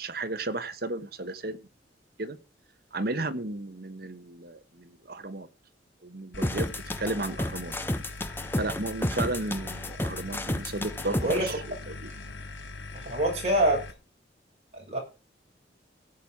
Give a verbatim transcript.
ش حاجة شبه حساب المثلثات كده، عاملها من من ال من الأهرامات، ومن بلديات بتتكلم عن الأهرامات، فلأ مؤمن فعلًا إن الأهرامات مصادر طاقة باقول لك مش الأهرامات فيها لأ.